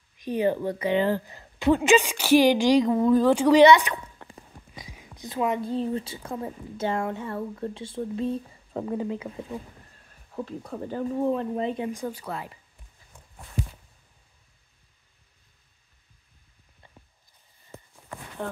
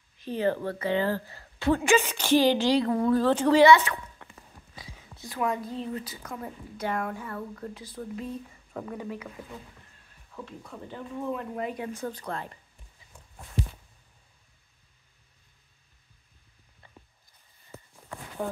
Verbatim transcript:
Here we're gonna put, just kidding, we want to go ask. Just want you to comment down how good this would be. So I'm gonna make a video. Hope you comment down below and like and subscribe.